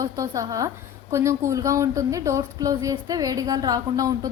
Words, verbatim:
తో సహా కొంచెం కూల్గా ఉంటుంది. డోర్స్ క్లోజ్ చేస్తే వేడిగాలు రాకుండా ఉంటుంది.